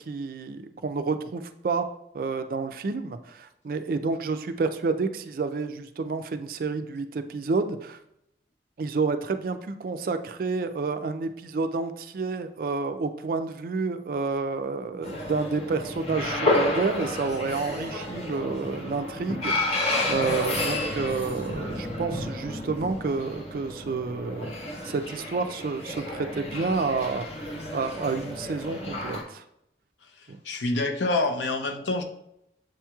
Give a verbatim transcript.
qui, qu'on ne retrouve pas euh, dans le film. Et, et donc je suis persuadé que s'ils avaient justement fait une série de huit épisodes, ils auraient très bien pu consacrer euh, un épisode entier euh, au point de vue euh, d'un des personnages secondaires, et ça aurait enrichi le, l'intrigue. Euh, donc euh, je pense justement que, que ce, cette histoire se, se prêtait bien à, à, à une saison complète. Je suis d'accord, mais en même temps,